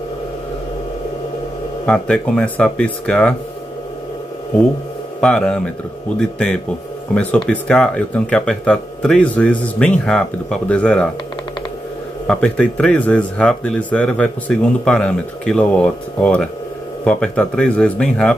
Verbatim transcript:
até começar a piscar o parâmetro, o de tempo. Começou a piscar, eu tenho que apertar três vezes bem rápido para poder zerar. Apertei três vezes rápido, ele zera e vai para o segundo parâmetro, quilowatt hora. Vou apertar três vezes bem rápido.